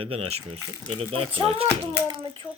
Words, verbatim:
Neden açmıyorsun? Böyle daha kolay çıkıyor. Açamadım onu çok.